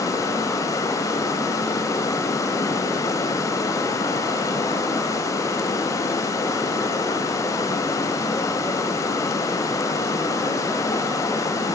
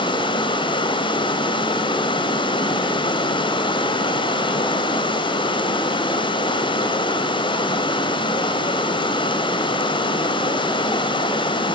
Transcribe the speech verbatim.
(no speech)